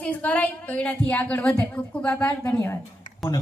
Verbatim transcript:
કરાય તો એનાથી આગળ વધે. ખૂબ ખૂબ આભાર, ધન્યવાદ.